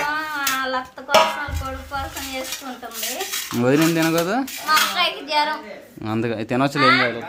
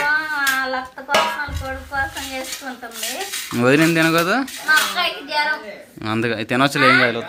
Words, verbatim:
లత్త కోసం కొడుకు కోసం చేసుకుంటుంది. వదిలింది తినకూడదు, మా అక్కకి జ్వరం, అందుకే తినొచ్చులే, ఏం కాదు.